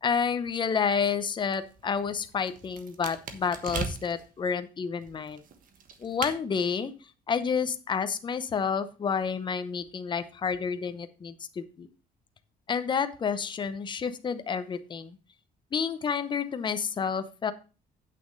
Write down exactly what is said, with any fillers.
I realized that I was fighting bat- battles that weren't even mine. One day, I just asked myself, why am I making life harder than it needs to be? And that question shifted everything. Being kinder to myself felt